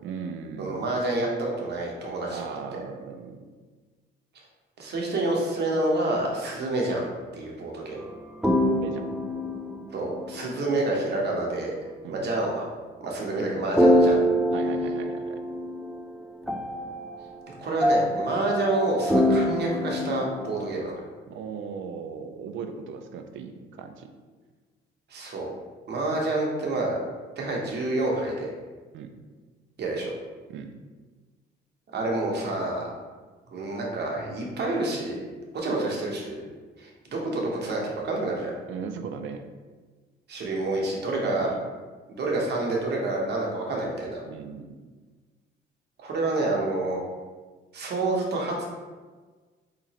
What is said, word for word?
うその、ん。麻雀やったことない友達とかって。あそういう人におすすめなのが、スズメジャンっていうボードゲーム。ー、え、じゃん。と、スズメがひらがなで、まあ、ジャンは、まあ、スズメだけど麻雀のジャン。はいはいはいはいはいはい。でこれはね、麻雀をすごい簡略化したボードゲームなの。おー、覚えることが少なくていい感じ。そう。麻雀ってまあ、手配じゅうよんはいでうん。やるでしょ。うん。あれもさ、うんなんか、いっぱいいるし、ごちゃごちゃしてるし、どことどこつながって分かんなくなるじゃん。うん、そうだね。種類も多いし、どれが、どれがさんでどれがななか分かんないみたいな。うん。これはね、あの、ソーズとハツ